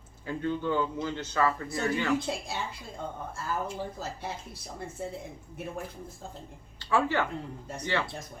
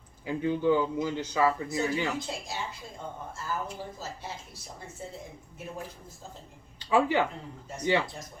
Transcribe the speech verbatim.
and do a little window shopping here so and there. So do you take actually an hour to like pack you something instead and get away from the stuff? And, oh, yeah. Mm, that's, yeah. That's what